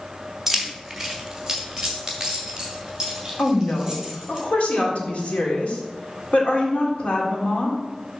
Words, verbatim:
Oh no, of course he ought to be serious. But are you not glad, mamma?